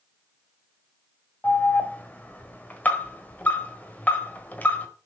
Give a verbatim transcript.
(no speech)